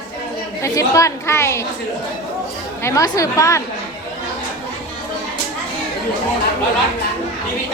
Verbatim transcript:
ไปจิป้อนไข่ไอ้หมอซื้อป้อน